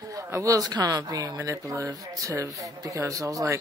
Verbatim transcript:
I was kind of being manipulative because I was like,